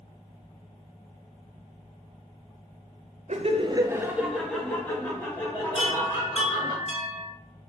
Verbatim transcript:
(no speech)